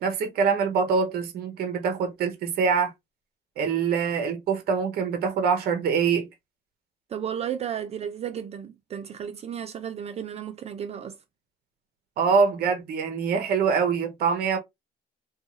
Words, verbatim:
نفس الكلام البطاطس ممكن بتاخد تلت ساعة، ال- الكفتة ممكن بتاخد عشر دقايق. طب والله ده دي لذيذة جدا، ده انتي خليتيني اشغل دماغي ان انا ممكن اجيبها اصلا. اه بجد يعني هي حلوة قوي الطعمية.